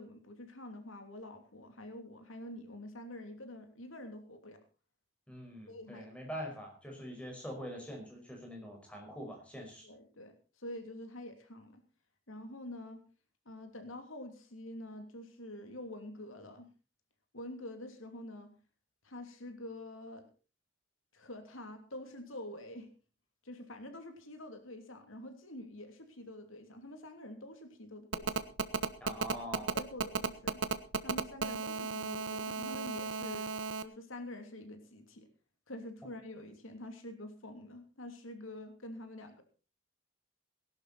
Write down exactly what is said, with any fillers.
我们不去唱的话，我老婆还有我还有你，我们三个人一个的一个人都活不了。嗯，对，没办法，就是一些社会的限制，就是那种残酷吧，现实。对，所以就是他也唱了。然后呢，呃，等到后期呢，就是又文革了。文革的时候呢，他师哥和他都是作为，就是反正都是批斗的对象，然后妓女也是批斗的对象，他们三个人都是批斗的对象。哦。最后的故事，他们三个人都是批斗的对象，他们也是，就是三个人是一个集体。可是突然有一天，他师哥疯了，他师哥跟他们两个。